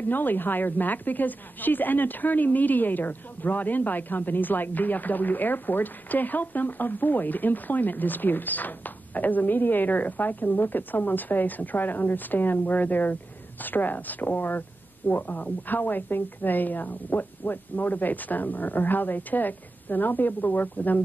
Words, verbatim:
Magnoli hired Mack because she's an attorney mediator brought in by companies like D F W Airport to help them avoid employment disputes. As a mediator, if I can look at someone's face and try to understand where they're stressed or uh, how I think they, uh, what, what motivates them or, or how they tick, then I'll be able to work with them